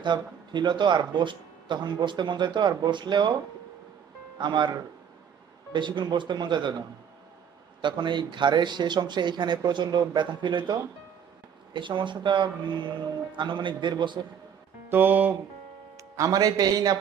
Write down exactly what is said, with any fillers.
Feel হতো, আর বস তখন বসতে মন চাইতো, আর বসলেও আমার বেশিক্ষণ বসতে মন চাইতো না। তখন এই ঘাড়ের শেষ অংশে এইখানে প্রচণ্ড ব্যথা ফিল হইতো। এই সমস্যাটা আনুমানিক দেড় বছর। তো আমার এই পেইন